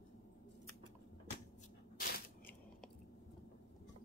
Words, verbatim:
(no speech)